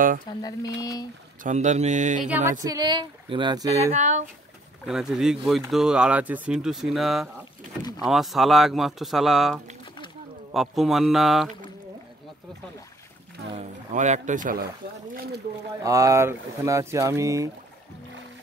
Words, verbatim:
ছন্দার মেয়ে ছন্দার মেয়ে এই যে আমার ছেলে এখানে আছে এখানে আছে রিক বৈদ্য আর আছে সিন্টু সিনহা আমার শালা একমাত্র শালা পাপ্পু মান্না হ্যাঁ আমার একটাই শালা আর এখানে আছে আমি